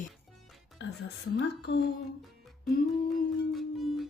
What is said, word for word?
A za smaku! Mm.